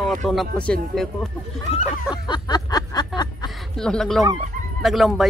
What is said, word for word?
Ito na pasyente ko. Naglomba, naglomba